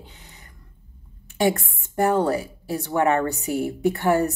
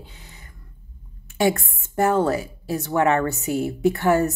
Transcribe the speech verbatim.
expel it is what I receive, because